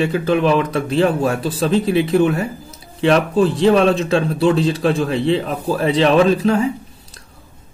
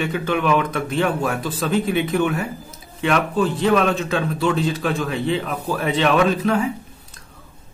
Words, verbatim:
लेकर twelve hour तक दिया हुआ है, तो सभी के लिए एक ही रूल है कि आपको ये वाला जो टर्म है दो डिजिट का जो है ये आपको एज ए आवर लिखना है